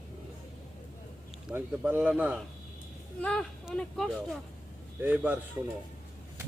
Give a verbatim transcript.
ভাঙতে পারলা না? না, অনেক কষ্ট। এইবার শোনো,